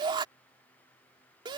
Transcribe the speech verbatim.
(no speech)